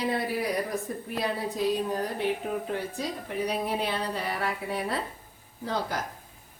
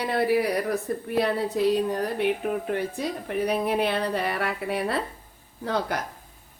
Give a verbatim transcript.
ഇങ്ങനെ ഒരു റെസിപ്പിയാണ് ചെയ്യുന്നത് ബീട്രൂട്ട് വെച്ച്. അപ്പോൾ ഇതെങ്ങനെയാണ് തയ്യാറാക്കണേന്ന് നോക്കാം.